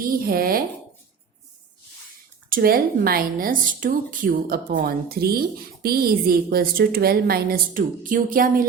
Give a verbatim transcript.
three है twelve minus two Q upon three, p is equals to twelve minus two, q क्या मिला